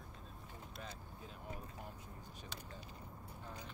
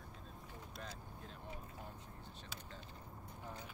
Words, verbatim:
and then pull back and get in all the palm trees and shit like that. All right.